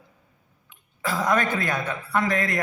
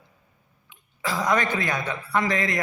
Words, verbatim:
அவைக்கிரியாக்கள் அந்த ஏரியா